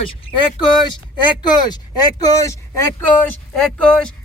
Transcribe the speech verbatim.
একুশ একুশ একুশ একুশ একুশ